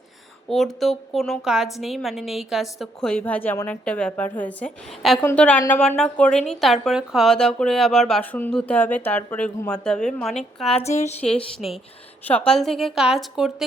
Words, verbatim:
ওর তো কোনো কাজ নেই, মানে নেই কাজ তো খই ভাজ, এমন একটা ব্যাপার হয়েছে। এখন তো রান্না বান্না করে নিই, তারপরে খাওয়া দাওয়া করে আবার বাসন ধুতে হবে, তারপরে ঘুমাতে হবে, মানে কাজের শেষ নেই। সকাল থেকে কাজ করতে